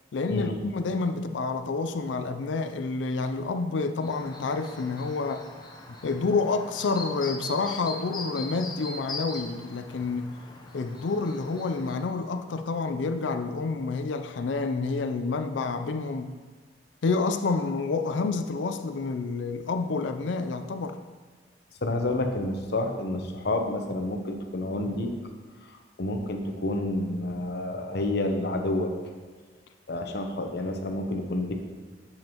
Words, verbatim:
لأن إمم. الأم دايمًا بتبقى على تواصل مع الأبناء، ال يعني الأب طبعًا أنت عارف إن هو دوره أكثر بصراحة دور مادي ومعنوي، لكن الدور اللي هو المعنوي الأكتر طبعًا بيرجع للأم، هي الحنان، هي المنبع بينهم، هي أصلًا و همزة الوصل بين ال الأب والأبناء يعتبر. بس أنا عايز أقول لك إن الص إن الصحاب مثلًا ممكن تكون عون ليك، وممكن تكون آآ هي ال عدوّك، عشان خا يعني مثلًا ممكن يكون ليك